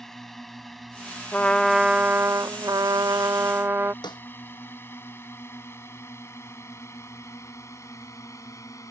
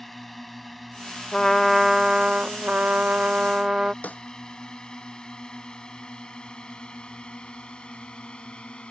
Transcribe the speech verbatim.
(no speech)